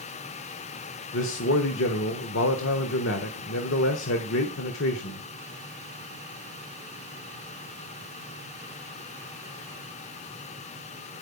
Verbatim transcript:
This swarthy general, volatile and dramatic, nevertheless had great penetration.